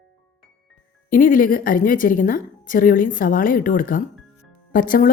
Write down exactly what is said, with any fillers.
ഇനി ഇതിലേക്ക് അരിഞ്ഞു വെച്ചിരിക്കുന്ന ചെറിയുള്ളിയും സവാളയും ഇട്ട് കൊടുക്കാം. പച്ചമുളക്